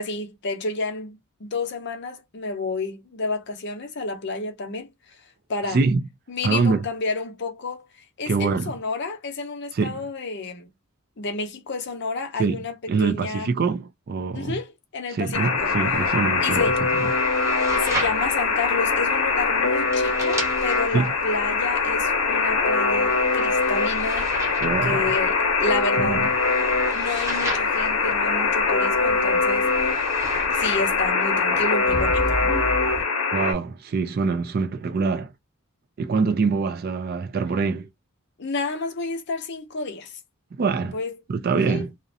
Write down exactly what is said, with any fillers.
Sí, de hecho ya en dos semanas me voy de vacaciones a la playa también para Sí, ¿a mínimo dónde? cambiar un poco. Qué Es en bueno. Sonora, es en un Sí, estado de, de México, es Sonora, hay sí. una ¿En el pequeña, Pacífico? ujú, O... en el Sí, Pacífico sí, me suena y mucho la se, Pacífico. se llama San Carlos. Es un lugar muy chico, pero la Sí. playa es una playa cristalina Oh, que la verdad wow. no hay mucha gente, no hay mucho turismo, entonces sí está muy tranquilo y muy bonito. Wow, sí, suena, suena espectacular. ¿Y cuánto tiempo vas a estar por ahí? Nada más voy a estar cinco días. Bueno, Pues, pero está ujú, bien.